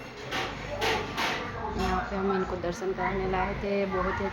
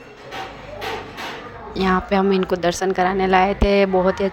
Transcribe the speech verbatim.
यहाँ पे हम इनको दर्शन कराने लाए थे। बहुत ही